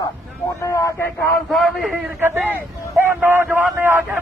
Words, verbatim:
ਉਹਨੇ ਆ ਕੇ ਖਾਲਸਾ ਦੀ ਹੀਰ ਕੱਢੀ, ਉਹ ਨੌਜਵਾਨ ਨੇ ਆ ਕੇ